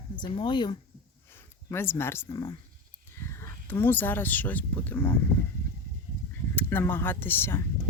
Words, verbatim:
зимою ми змерзнемо. Тому зараз щось будемо намагатися